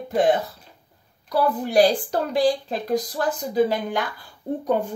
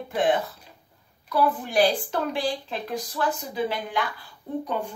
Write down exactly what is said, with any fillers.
peur, qu'on vous laisse tomber, quel que soit ce domaine-là, ou qu'on vous